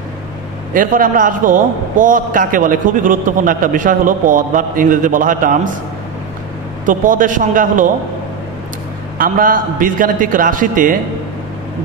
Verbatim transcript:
এরপরে আমরা আসবো পদ কাকে বলে। খুবই গুরুত্বপূর্ণ একটা বিষয় হলো পদ, বা ইংরেজিতে বলা হয় টার্মস। তো পদের সংজ্ঞা হলো, আমরা বীজগাণিতিক রাশিতে